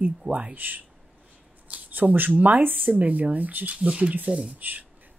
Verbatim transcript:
iguais. Somos mais semelhantes do que diferentes.